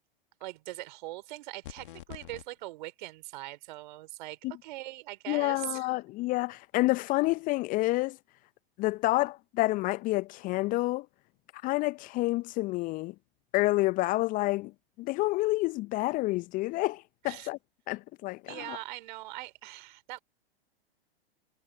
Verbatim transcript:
Like, does it hold things? I technically there's, like, a wick inside, so I was like, Y "Okay, I guess." yeah, yeah, and the funny thing is, the thought that it might be a candle kinda came to me earlier, but I was like, "They don't really use batteries, do they?" That's like I was like, "Ah." Yeah, I know, I that